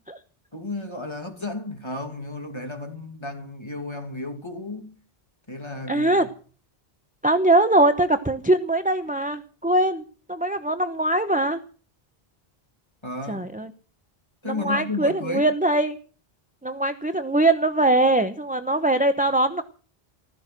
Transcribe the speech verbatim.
Cũng gọi là hấp dẫn không, nhưng mà lúc đấy là vẫn đang yêu em người yêu cũ, thế là À, tao nhớ rồi, tao gặp thằng Chuyên mới đây mà. Quên, tao mới gặp nó năm ngoái mà. ờ Trời ơi, thế năm mà nó ngoái cưới mà thằng cưới. Nguyên đây. Năm ngoái cưới thằng Nguyên nó về. Xong rồi nó về đây tao đón nó.